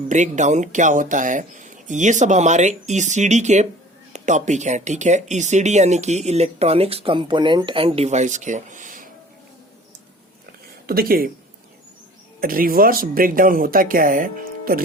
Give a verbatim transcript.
Breakdown क्या होता है, ये सब हमारे ईसीडी के टॉपिक हैं, ठीक है। ईसीडी यानी कि इलेक्ट्रॉनिक्स कंपोनेंट एंड डिवाइस के। तो देखिए रिवर्स ब्रेकडाउन होता क्या है,